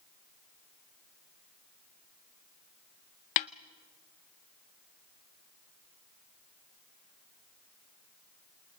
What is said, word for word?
(no speech)